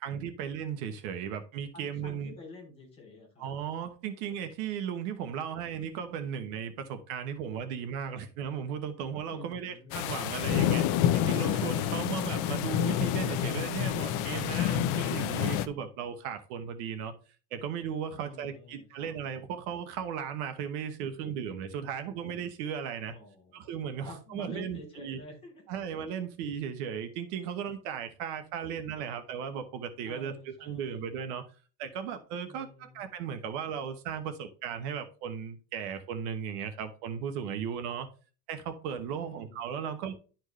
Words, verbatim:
ครั้งที่ไปเล่นเฉย ๆ แบบมีครั้ง ครเกมหนัึ่ง งที่ไปเล่นเฉย ๆ อะครัอ๋อ บ จริง ๆ ไอ้ที่ลุงที่ผมเล่าให้ อันนี้ก็เป็นหนึ่งในประสบการณ์ที่ผมว่าดีมาก เลยนะ ผมพูดตรง ๆ เพราะเราก็ไม่ได้คาดหวัง อะไรอย่างเงี้ย จริง ๆ เราชวนเขามาแบบมาดูวิธีเล่นเฉย ๆ ก็ได้แค่บอร์ดเกมนะ คือ คือแบบเราขาดคนพอดีเนาะ แต่ก็ไม่รู้ว่าเขาจะกิน จะเล่นอะไร เพราะเขาเข้าร้านมา เขายังไม่ได้ซื้อเครื่องดื่มเลย สุดท้ายเขาก็ไม่ได้ซื้ออะไรนะ อ๋อ ก็คือเหมือน กับ เขามมาาเล่นเฉย ล่นฟรี ๆ เลย ใช่ มาเล่นฟรีเฉย ๆ จริง ๆ เขาก็ต้องจ่ายค่า ค่าเล่นนั่นแหละครับ แต่ว่าแบบปกติเออ ก็จะซื้อใเครื่องดื่มไปช่ ด้วยเนาะ แต่ก็แบบ เออ ก็ ก็กลายเป็นเหมือนกับว่า เราสร้างประสบการณ์ให้แบบคนแก่คนหนึ่ง อย่างเงี้ยครับ คนผู้สูงอายุเนาะ ให้เขาเปิดโลกของเขา แล้วเราก็